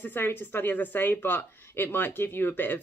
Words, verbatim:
necessary to study, as I say, but it might give you a bit of